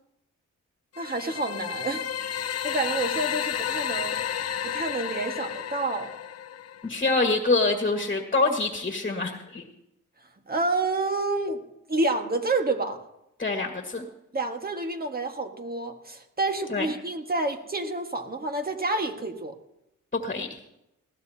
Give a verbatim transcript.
那还是好难，我感觉我现在就是不太能不太能联想得到。你需要一个就是高级提示吗？嗯，两个字儿对吧？对，两个字。两个字儿的运动感觉好多，但是不一对，定在健身房的话，那在家里也可以做。都可以。